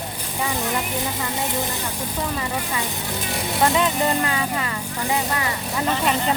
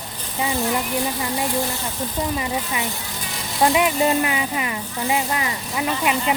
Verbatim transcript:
จ้าหนูรักยุนะคะแม่ยุนะคะคุณเฟื่องมารถไฟตอนแรกเดินมาค่ะตอนแรกว่าว่าน้องแคมจะ